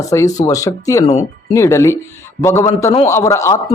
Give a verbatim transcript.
ಸಹಿಸುವ ಶಕ್ತಿಯನ್ನು ನೀಡಲಿ. ಭಗವಂತನು ಅವರ ಆತ್ಮ